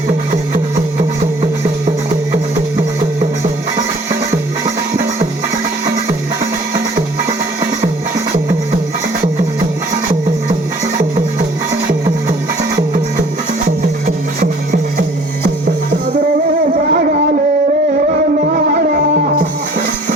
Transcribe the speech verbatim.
(no speech)